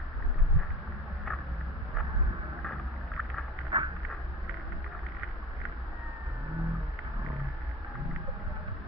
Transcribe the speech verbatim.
(no speech)